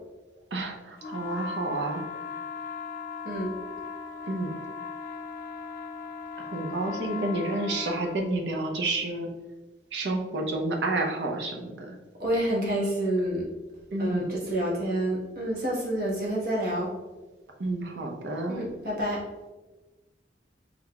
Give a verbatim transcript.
好啊，好啊，嗯，嗯，很高兴跟你认识，还跟你聊就是生活中的爱好什么的。我也很开心，嗯，这嗯次聊天，嗯，下次有机会再聊，嗯，好的。嗯，拜拜。